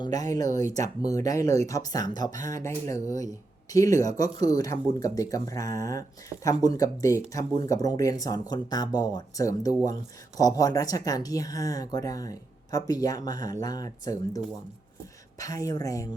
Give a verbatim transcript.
ได้เลยจับมือได้เลยท็อปสามท็อปห้าได้เลยที่เหลือก็คือทำบุญกับเด็กกำพร้าทำบุญกับเด็กทำบุญกับโรงเรียนสอนคนตาบอดเสริมดวงขอพรรัชกาลที่ห้าก็ได้พระปิยมหาราชเสริมดวงไพ่แรง